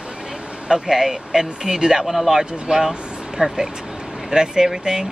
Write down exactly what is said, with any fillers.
Lemonade. Okay, and can you do that one a large as well? Yes. Perfect. Did I say everything?